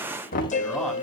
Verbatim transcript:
later on.